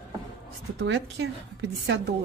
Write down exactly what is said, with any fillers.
Статуэтки пятьдесят долларов.